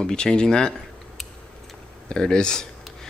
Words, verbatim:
We'll be changing that. There it is.